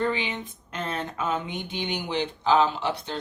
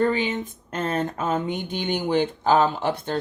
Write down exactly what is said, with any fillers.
experience and um, me dealing with um, upstairs